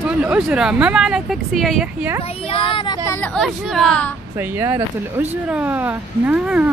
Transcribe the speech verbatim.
الأجرة. ما معنى تاكسي يا يحيى؟ سيارة الأجرة. سيارة الأجرة، نعم.